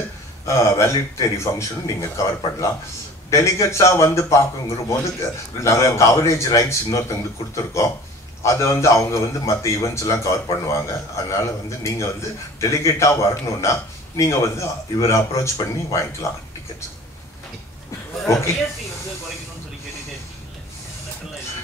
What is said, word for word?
வேலிடரி ஃபங்க்ஷனும் நீங்கள் கவர் பண்ணலாம். டெலிகேட்ஸாக வந்து பார்க்குங்கிற போது நாங்கள் கவரேஜ் ரைட்ஸ் இன்னொருத்தங்களுக்கு கொடுத்துருக்கோம். அதை வந்து அவங்க வந்து மற்ற ஈவெண்ட்ஸ் எல்லாம் கவர் பண்ணுவாங்க. அதனால வந்து நீங்கள் வந்து டெலிகேட்டாக வரணும்னா நீங்கள் வந்து இவரை அப்ரோச் பண்ணி வாங்கிக்கலாம் டிக்கெட்ஸ். ஓகே.